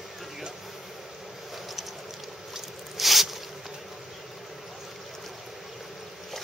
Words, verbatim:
(no speech)